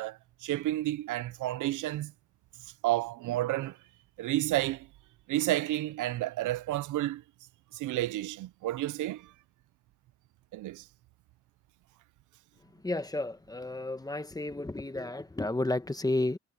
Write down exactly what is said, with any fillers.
shaping the and foundations of modern recyc- recycling and responsible civilization. What do you say in this? Yeah, sure. Uh, my say would be that I would like to say